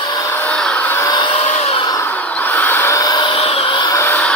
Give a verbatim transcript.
(no speech)